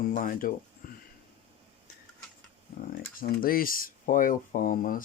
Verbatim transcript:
lined up. Right, and these foil formers